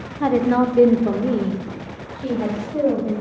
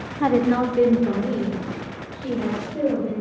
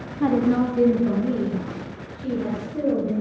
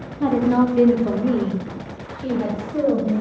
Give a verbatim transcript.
Had it not been for me, she had still been